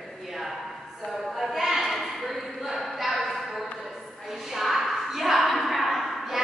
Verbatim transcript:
Yeah. So again, it's where you look. That was gorgeous. Are you shocked? Yeah, I'm proud.